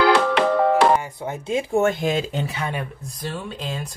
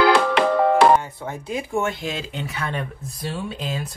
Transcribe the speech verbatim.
Okay, guys, so I did go ahead and kind of zoom in. So